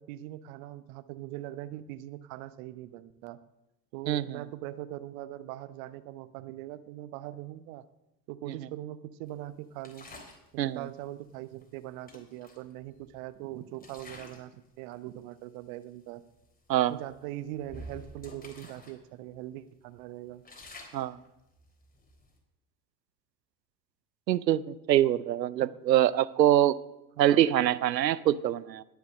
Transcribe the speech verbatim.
PG में खाना, जहाँ तक मुझे लग रहा है कि पीजी में खाना सही नहीं बनता। तो हम्म मैं हम्म तो प्रेफर करूंगा, अगर बाहर जाने का मौका मिलेगा तो मैं बाहर रहूंगा, तो हम्म कोशिश हम्म करूंगा खुद से बना के खा लूँ। जैसे दाल हम्म चावल तो खा ही सकते हैं बना करके, अपन नहीं कुछ आया तो चोखा वगैरह बना सकते हैं, आलू टमाटर का, बैगन का। वो हाँ ज्यादा इजी रहेगा, हेल्थ को लेकर भी काफी अच्छा रहेगा, हेल्दी खाना रहेगा। हाँ। नहीं तो सही बोल रहा है, मतलब अ, आपको हेल्दी हाँ। खाना खाना है, खुद का बनाया।